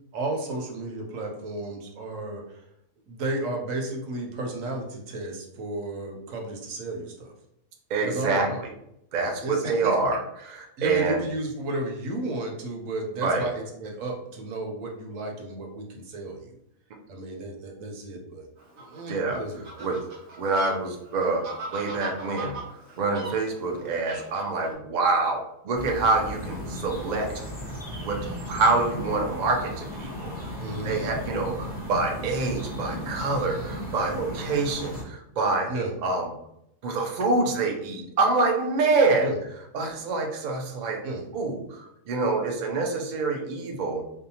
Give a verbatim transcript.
All social media platforms are they are basically personality tests for companies to sell you stuff. That's all they are. Exactly. That's what It's they are. yeah, I mean, you can And use it for whatever you want to, but that's right. how it's set up to know what you like and what we can sell you. I mean, that, that that's it. But eh, it Yeah. is what it When is. when I was uh way back when running Facebook ads, I'm like, wow, look at how you can select what how you want to market to people. They Hmm. have, you know, by age, by color, by location, by Yeah, um the foods they eat. I'm like, man, yeah, uh, it's like so it's like, yeah. ooh, you know, it's a necessary evil